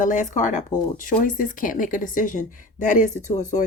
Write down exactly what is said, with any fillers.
The last card I pulled, choices, can't make a decision. That is the Two of Swords.